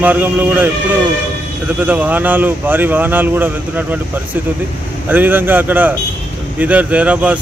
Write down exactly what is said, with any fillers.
మార్గంలో కూడా ఎప్పుడు పెద్ద పెద్ద వాహనాలు భారీ వాహనాలు కూడా వెళ్తున్నటువంటి పరిస్థితి ఉంది. అదేవిధంగా అక్కడ బీదర్ జైరాబాద్